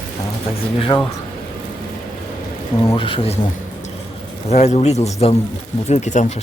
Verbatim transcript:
А так забіжав. Ну, може що візьму. Зараз в Lidl здам бутилки, там щось